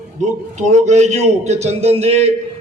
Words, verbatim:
દુઃખ થોડુંક રહી ગયું કે ચંદનજી